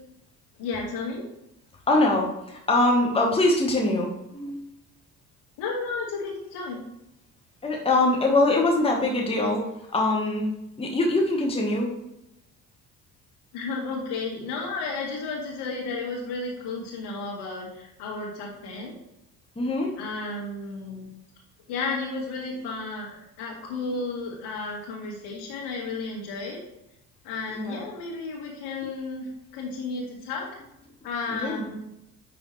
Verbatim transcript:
Yeah, tell me. Oh no. Um, uh, please continue. No, no, no, it's okay. Keep telling. It, um, it, well, it wasn't that big a deal. Um, y- you you can continue. Okay. No, I I just want to tell you that it was really cool to know about our top ten. Mm-hmm. Um, yeah, and it was really fun, a cool uh, conversation. I really enjoyed. And Yeah. yeah, maybe we can continue to talk. Yeah. Um,